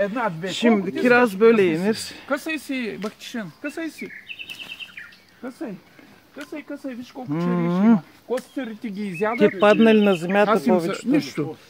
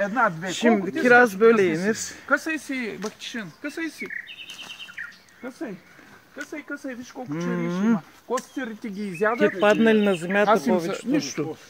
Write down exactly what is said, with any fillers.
Şimdi kiraz böyle yenir. Kasayı bakışın. Kasayı. Kasayı. Kasayı, kasayı, видишь, сколько черешни. Костер эти гизя. Типа одна на земля, это повече.